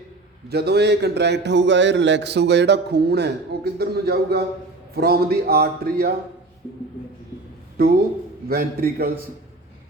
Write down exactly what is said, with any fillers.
ਜਦੋਂ ਇਹ ਕੰਟਰੈਕਟ ਹੋਊਗਾ, ਇਹ ਰਿਲੈਕਸ ਹੋਊਗਾ, ਜਿਹੜਾ ਖੂਨ ਹੈ ਉਹ ਕਿੱਧਰ ਨੂੰ ਜਾਊਗਾ? From the ਆਰਟਰੀਆ to ਵੈਂਟਰੀਕਲਸ।